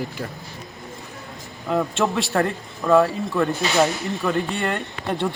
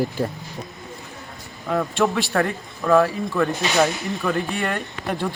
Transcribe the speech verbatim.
চব্বিশ তারিখ ওরা ইনকোয়ারিতে যায়, ইনকোয়ারি গিয়ে